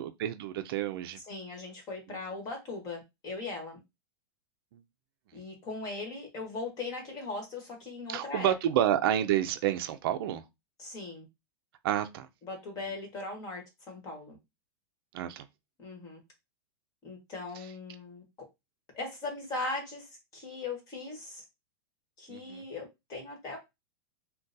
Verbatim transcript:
Perdura até hoje. Sim, a gente foi pra Ubatuba, eu e ela. Hum. E com ele eu voltei naquele hostel, só que em outra época. Ubatuba ainda é em é em São Paulo? Sim. Ah, tá. Ubatuba é litoral norte de São Paulo. Ah, tá. Uhum. Então, co essas amizades que eu fiz, Uhum. que eu tenho até